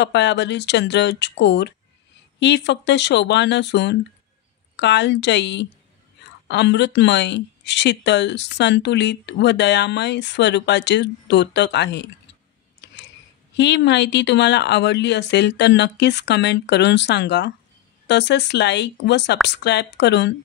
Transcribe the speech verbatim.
कपाळावरील चंद्रकोर ही फक्त शोभा नसून कालजयी, अमृतमय, शीतल, संतुलित व दयामय स्वरूपाचे द्योतक आहे. ही माहिती तुम्हाला आवडली असेल तर नक्कीच कमेंट करून सांगा. तसेच लाईक व सबस्क्राईब करून